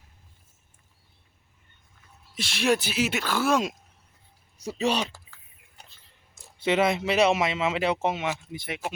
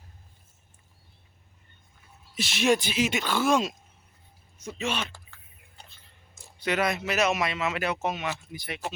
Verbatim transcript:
เชี่ย จี อี ติดเครื่องสุดยอดเสียดายไม่ได้เอาไมค์มาไม่ได้เอากล้องมานี่ใช้กล้อง